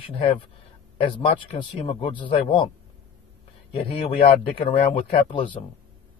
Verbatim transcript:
can have as much consumer goods as they want. Yet here we are dicking around with capitalism.